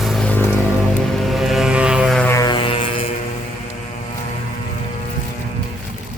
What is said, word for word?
(no speech)